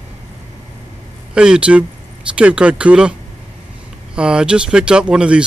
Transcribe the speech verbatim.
Hey YouTube, it's Cape Cod Cuda. I uh, just picked up one of these